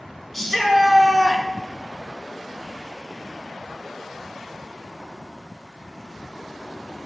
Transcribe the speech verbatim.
Shit!